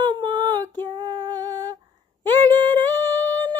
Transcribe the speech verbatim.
mokia elire